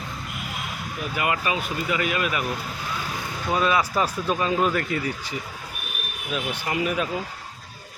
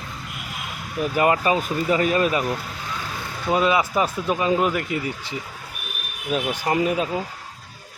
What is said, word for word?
যাওয়ারটাও সুবিধা হয়ে যাবে। দেখো তোমাদের আস্তে আস্তে দোকানগুলো দেখিয়ে দিচ্ছি। দেখো সামনে দেখো